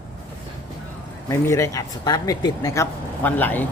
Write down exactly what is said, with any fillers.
ไม่มีแรงอัดสตาร์ทไม่ติดนะครับมันไหล